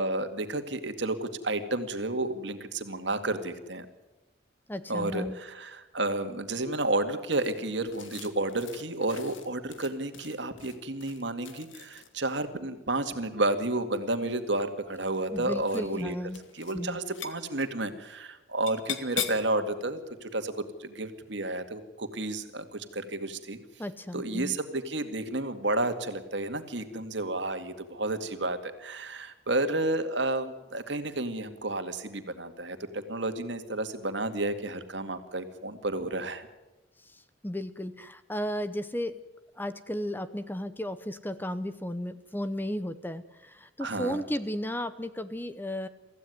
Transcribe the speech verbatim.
अ, देखा कि चलो कुछ आइटम जो है वो ब्लिंकिट से मंगा कर देखते हैं। अच्छा, और हाँ। अ, जैसे मैंने ऑर्डर किया एक ईयरफ़ोन थी जो ऑर्डर की और वो ऑर्डर करने के आप यकीन नहीं मानेंगी चार पन पाँच मिनट बाद ही वो बंदा मेरे द्वार पे खड़ा हुआ था और बिल्कुल, वो हाँ। लेकर केवल चार हुँ। से पाँच मिनट में। और क्योंकि मेरा पहला ऑर्डर था तो छोटा-सा कुछ गिफ्ट भी आया था, कुकीज़ अ, कुछ करके कुछ थी। अच्छा, तो ये हुँ। सब देखिए देखने में बड़ा अच्छा लगता है ना कि एकदम से वाह! ये तो बहुत अच्छी बात है। पर अ, कहीं न कहीं ये हमको आलसी भी बनाता है, तो टेक्नोलॉजी ने इस तरह से बना दिया है कि हर काम आपका एक फ़ोन पर हो रहा है। बिल्कुल। अ, जैसे आजकल आपने कहा कि ऑफ़िस का काम भी फ़ोन में फ़ोन में ही होता है। तो फ़ोन हाँ। के बिना आपने कभी अ